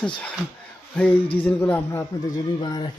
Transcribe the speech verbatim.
এই ডিজাইনগুলো আমরা আপনাদের জন্যই বানায় রাখি।